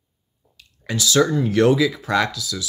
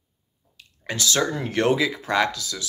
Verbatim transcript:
And certain yogic practices